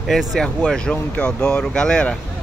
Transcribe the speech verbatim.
Essa é a Rua João Teodoro. Galera,